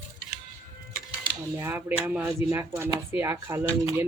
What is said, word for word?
અને આપણે આમાં હજી નાખવાના છે આખા લવિંગ.